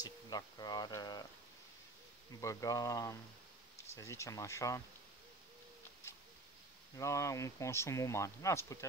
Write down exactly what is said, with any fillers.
dacă ar băga, să zicem așa, la un consum uman. N-ați putea